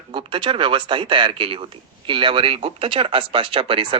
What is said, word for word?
गुप्तचर व्यवस्थाही तयार केली होती. किल्ल्यावरील गुप्तचर आसपासच्या परिसरात